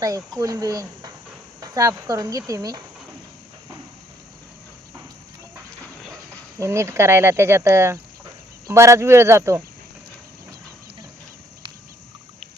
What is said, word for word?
आता एक कोलंबी साफ करून घेते मी. हे नीट करायला त्याच्यात बराच वेळ जातो.